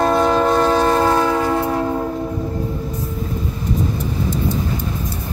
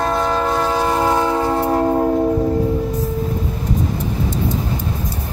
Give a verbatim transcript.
(no speech)